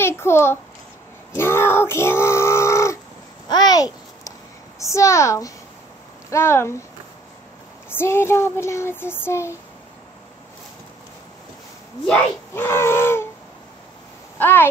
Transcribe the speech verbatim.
Pretty cool. No killer. Alright. So, um, say it down below what to say. Yay! Alright.